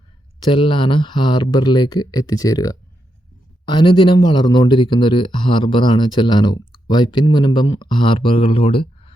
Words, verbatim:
ചെല്ലാന ഹാർബറിലേക്ക് എത്തിച്ചേരുക. അനുദിനം വളർന്നുകൊണ്ടിരിക്കുന്നൊരു ഹാർബറാണ് ചെല്ലാനവും. വൈപ്പിൻ മുനമ്പം ഹാർബറുകളോട്